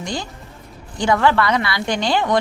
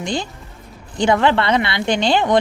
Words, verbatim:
ఈ రవ్వ బాగా నానితేనే